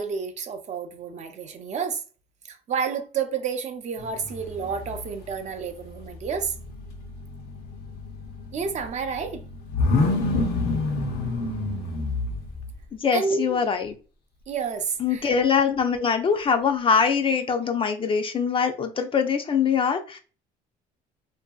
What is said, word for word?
rates of outward migration, yes. While Uttar Pradesh and Bihar see a lot of internal labor movement, yes. Yes, am I right? Yes, you And are right. yes, Mm, Kerala and Tamil Nadu have a high rate of the migration, while Uttar Pradesh and Bihar